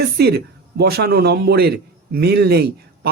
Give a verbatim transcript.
এসএসসির বসানো নম্বরের মিল নেই।